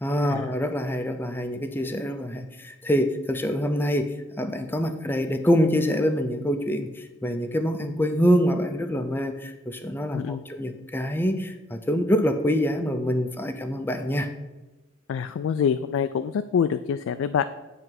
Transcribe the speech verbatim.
À, rất là hay, rất là hay, những cái chia sẻ rất là hay. Thì thực sự hôm nay, ờ, bạn có mặt ở đây để cùng chia sẻ với mình những câu chuyện về những cái món ăn quê hương mà bạn rất là mê, thực sự nó là một trong những cái, ờ, thứ rất là quý giá mà mình phải cảm ơn bạn nha. À, không có gì, hôm nay cũng rất vui được chia sẻ với bạn.